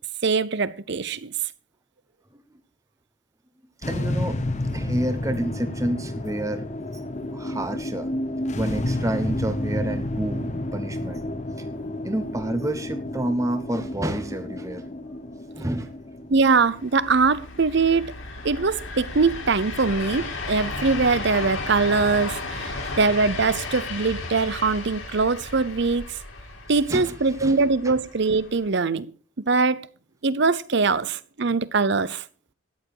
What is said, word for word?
saved reputations. And you know, haircut inceptions were harsher. One extra inch of hair and boom, punishment. You know, barbership trauma for boys everywhere. Yeah, the art period, it was picnic time for me. Everywhere there were colors, there were dust of glitter haunting clothes for weeks. Teachers pretended it was creative learning, but it was chaos and colors.